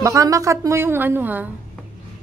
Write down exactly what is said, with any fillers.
Baka makat mo yung ano ha.